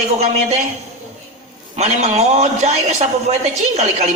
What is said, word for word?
Ko kami teh mana mengojai wes apa poe teh cing kali-kali